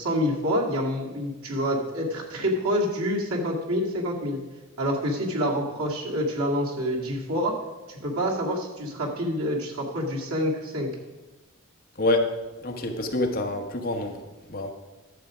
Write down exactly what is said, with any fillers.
cent mille fois, il y a mon- tu vas être très proche du cinquante mille, cinquante mille. Alors que si tu la reproches, euh, tu la lances euh, dix fois, tu peux pas savoir si tu seras pile, euh, tu seras proche du cinq, cinq. Ouais, ok, parce que ouais, t'as un plus grand nombre. Voilà.